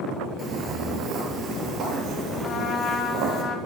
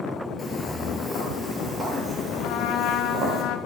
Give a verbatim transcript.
(no speech)